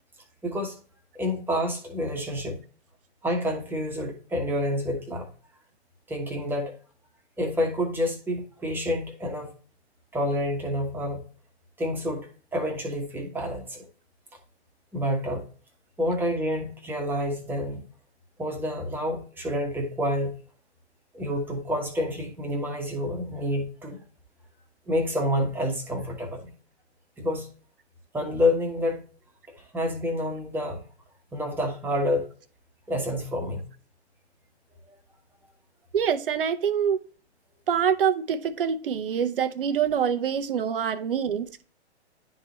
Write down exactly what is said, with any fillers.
Because in past relationship, I confused endurance with love, thinking that if I could just be patient enough, tolerant enough, uh, things would eventually feel balanced. But uh, what I didn't realize then was the love shouldn't require you to constantly minimize your need to make someone else comfortable. Because unlearning that has been on the one of the harder lessons for me. Yes, and I think part of difficulty is that we don't always know our needs